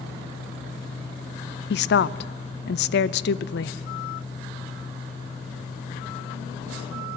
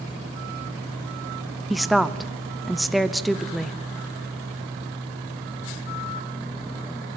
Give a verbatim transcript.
He stopped and stared stupidly.